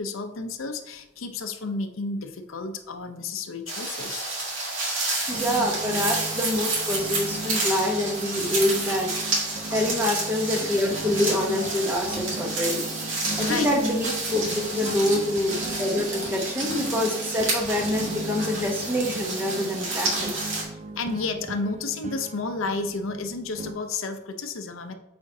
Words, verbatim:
resolve themselves keeps us from making difficult or unnecessary choices. Yeah, perhaps the most persistent lie that we is that telling ourselves that we are fully honest with ourselves already. I think Right. that belief opens the door to better reflection because self-awareness becomes a destination rather than a practice. And yet, uh, noticing the small lies, you know, isn't just about self criticism. I mean,